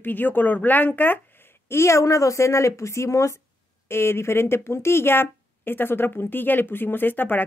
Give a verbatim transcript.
pidió color blanca y a una docena le pusimos eh, diferente puntilla. Esta es otra puntilla, le pusimos esta para